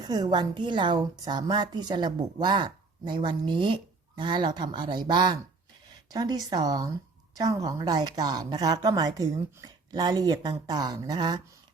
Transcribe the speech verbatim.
คือวันที่เราสามารถที่จะระบุว่าในวันนี้นะคะเราทำอะไรบ้างช่องที่สองช่องของรายการนะคะก็หมายถึงรายละเอียดต่างๆนะคะ